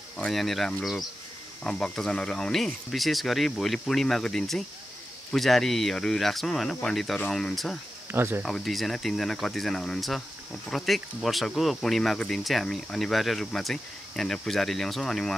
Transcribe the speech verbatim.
यहाँनिर हाम्रो भक्तजनहरू आउने विशेष गरी भोलि पूर्णिमाको दिन चाहिँ पुजारीहरू राख्छौँ हैन पण्डितहरू आउनुहुन्छ हजुर अब दुईजना तीनजना कतिजना हुनुहुन्छ प्रत्येक वर्षको पूर्णिमाको दिन चाहिँ हामी अनिवार्य रूपमा चाहिँ यहाँनिर पुजारी ल्याउँछौँ अनि